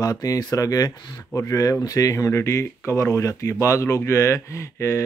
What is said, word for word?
आते हैं इस तरह के, और जो है उनसे ह्यूमिडिटी कवर हो जाती है। बाज़ लोग जो है